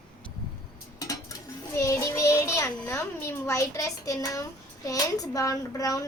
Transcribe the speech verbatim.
వేడి వేడి అన్నం మేము వైట్ రైస్ తిన్నాం ఫ్రెండ్స్. Brown brown